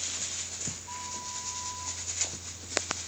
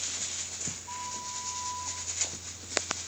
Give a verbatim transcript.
(no speech)